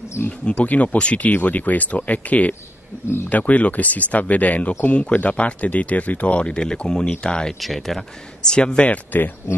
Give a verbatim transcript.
un pochino positivo di questo è che da quello che si sta vedendo comunque da parte dei territori, delle comunità eccetera, si avverte un